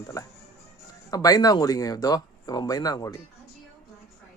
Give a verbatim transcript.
பயந்தாங்குழிங்க இதோ இவன் பயந்தாங்குழி